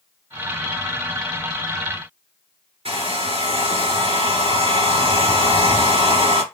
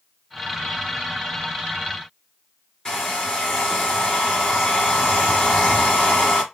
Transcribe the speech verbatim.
(no speech)